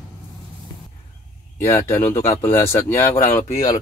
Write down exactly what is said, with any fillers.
Ya, dan untuk kabel hazardnya kurang lebih kalau